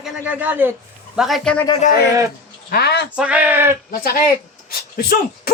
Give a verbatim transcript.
Bakit ka nagagalit? Bakit ka nagagalit? Ha? Sakit! Nasakit! Isum!